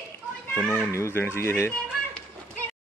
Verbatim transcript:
ਤੁਹਾਨੂੰ ਨਿਊਜ਼ ਦੇਣੀ ਸੀ ਇਹ।